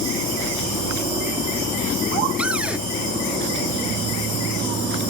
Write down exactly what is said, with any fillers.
(no speech)